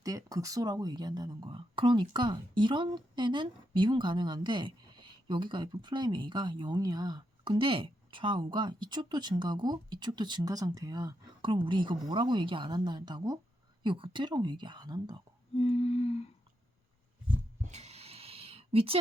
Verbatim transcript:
때 극소라고 얘기한다는 거야. 그러니까 이런 애는 미분 가능한데 여기가 F 플레임 A가 영이야. 근데 좌우가 이쪽도 증가고 이쪽도 증가 상태야. 그럼 우리 이거 뭐라고 얘기 안 한다고? 이거 극대라고 얘기 안 한다고. 음... 위치